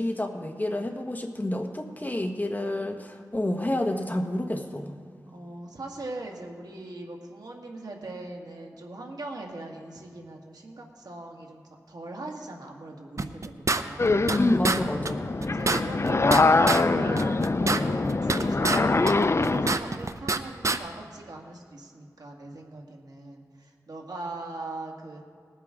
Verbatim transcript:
시작 얘기를 해보고 싶은데 어떻게 얘기를 어, 해야 될지 잘 모르겠어. 어, 사실 이제 우리 뭐 부모님 세대는 좀 환경에 대한 인식이나 좀 심각성이 좀 덜 하시잖아. 아무래도 우리 세대보다. 음, 맞아 맞아. 나같지가 않을 수도 있으니까 내 생각에는 너가 그